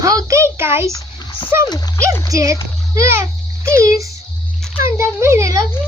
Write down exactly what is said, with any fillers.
Okay guys, some idiot left this on the middle of